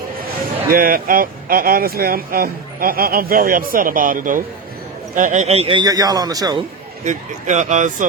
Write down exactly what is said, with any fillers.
Yeah, I, I, honestly, I'm uh, I, I'm very upset about it though, and, and, and y y'all on the show. It, uh, uh, so.